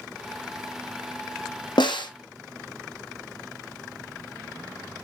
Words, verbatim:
(no speech)